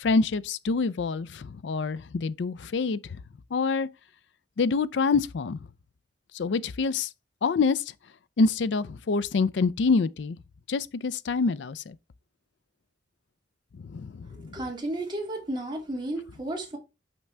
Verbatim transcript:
friendships do evolve, or they do fade, or they do transform. So, which feels honest instead of forcing continuity just because time allows it. Continuity would not mean forceful.